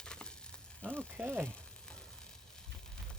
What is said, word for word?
Okay.